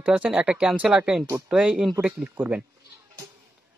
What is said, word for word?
দেখতে পাচ্ছেন একটা ক্যান্সেল আর একটা ইনপুট, তো এই ইনপুটে ক্লিক করবেন।